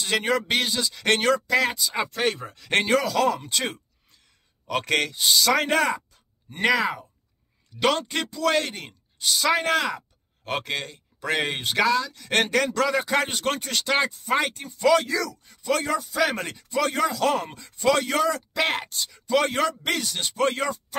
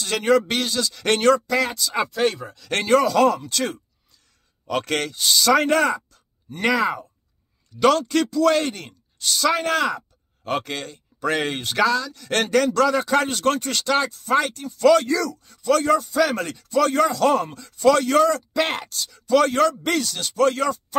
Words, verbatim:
in your business, in your pets a favor, in your home too. Okay, sign up now. Don't keep waiting. Sign up. Okay, praise God. And then Brother Carlos is going to start fighting for you, for your family, for your home, for your pets, for your business, for your